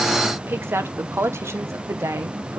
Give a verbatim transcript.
picks out the politicians of the day,